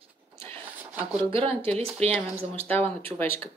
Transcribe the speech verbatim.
Ако разбирането лист приемем за мащаба на човешката